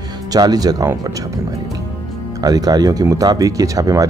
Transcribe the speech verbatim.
चालीस जगहों पर छापेमारी की। अधिकारियों के मुताबिक ये छापेमारी